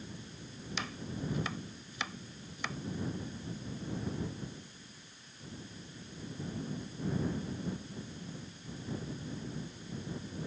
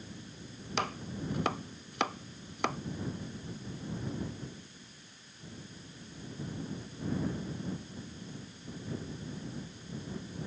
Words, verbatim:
(no speech)